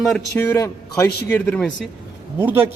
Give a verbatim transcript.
İnsanları çeviren kayışı gerdirmesi buradaki